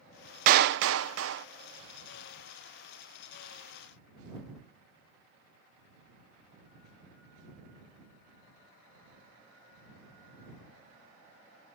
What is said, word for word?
(no speech)